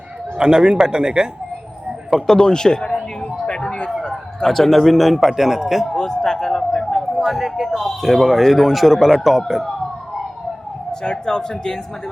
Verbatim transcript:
नवीन pattern आहे काय? फक्त दोनशे? अच्छा, नवीन नवीन पॅटर्न आहेत काय? हे बघा, हे दोनशे रुपयाला टॉप आहेत. शर्टचा ऑप्शन जेंट्स मध्ये